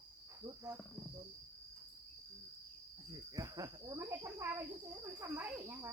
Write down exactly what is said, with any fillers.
รุดบ่ต้นเออมันเฮ็ดทำทาไว้ซื่อๆมันทำไว้ยังวะ